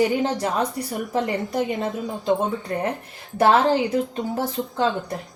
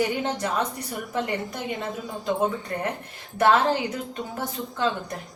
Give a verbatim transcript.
ಸರಿನ ಜಾಸ್ತಿ ಸ್ವಲ್ಪ ಲೆಂತಾಗಿ ಏನಾದರೂ ನಾವು ತೊಗೊಬಿಟ್ರೆ ದಾರ ಇದು ತುಂಬ ಸುಕ್ಕಾಗುತ್ತೆ.